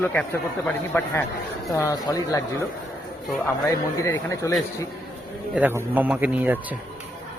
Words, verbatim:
Capture করতে পারিনি, but হ্যাঁ সলিড লাগছিল। তো আমরা এই মন্দিরের এখানে চলে এসেছি, এ দেখো মাম্মাকে নিয়ে যাচ্ছে।